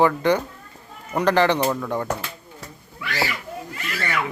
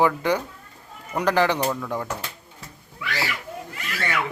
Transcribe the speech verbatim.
போட்டு உண்டை நாடுங்க ஒன்று வட்டணும்